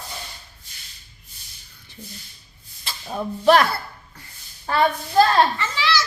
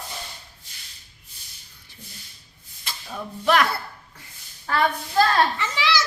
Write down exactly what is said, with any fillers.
అబ్బా అబ్బా